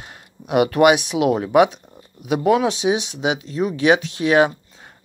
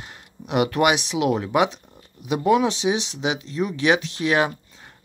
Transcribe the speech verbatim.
uh, twice slowly. But the bonus is that you get here